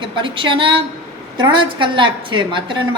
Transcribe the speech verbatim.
કે પરીક્ષાના ત્રણ જ કલાક છે માત્ર ને